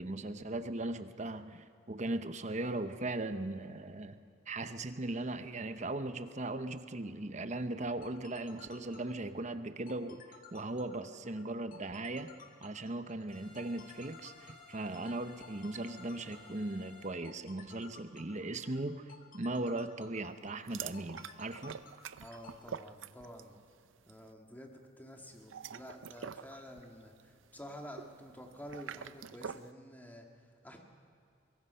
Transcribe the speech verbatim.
المسلسلات اللي انا شفتها وكانت قصيرة وفعلا آه، حسستني ان انا يعني في اول ما شفتها، اول ما شفت ال- الاعلان بتاعه قلت لا المسلسل ده مش هيكون قد كده و- وهو بس مجرد دعاية علشان هو كان من انتاج نتفليكس. فانا قلت المسلسل ده مش هيكون كويس. المسلسل اللي اسمه ما وراء الطبيعة بتاع احمد امين، عارفه؟ اه طبعا طبعا. آه، بجد كنت ناسيه. لا ده فعلا بصراحة، لا كنت متوقع له حاجة كويسة، لأن أحمد